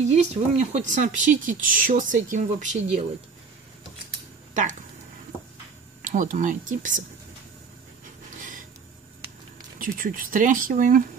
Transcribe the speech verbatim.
есть, вы мне хоть сообщите, что с этим вообще делать. Так, вот мои типсы. Чуть-чуть встряхиваем.